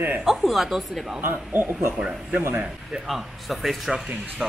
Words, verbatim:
でオフはどうすれば？あ、オフはこれ。でもね、で、あ、したフェイストラッキングした